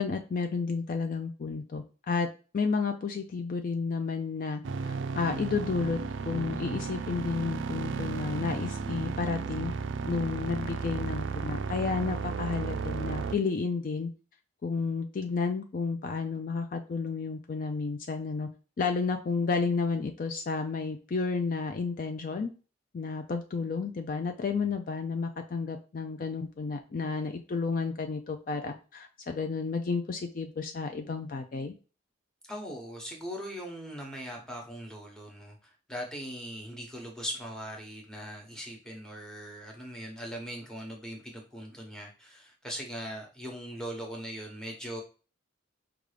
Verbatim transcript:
At meron din talagang punto at may mga positibo rin naman na, ah, idudulot kung iisipin din yung punto na nais iparating nung nagbigay ng tula. Kaya napakahalaga na piliin din kung tignan kung paano makakatulong yung puna minsan ano, lalo na kung galing naman ito sa may pure na intention na pagtulong, 'di ba? Na-try mo na ba na makatanggap ng gano'ng puna na naitulungan ka nito para sa gano'n maging positibo sa ibang bagay? Oo, siguro yung namayapa akong lolo 'no. Dati hindi ko lubos mawari na isipin or ano mo yun, alamin kung ano ba yung pinupunto niya. Kasi nga yung lolo ko na yun medyo